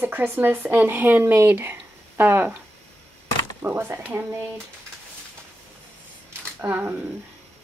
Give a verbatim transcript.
The Christmas and handmade, uh, what was that, handmade, um,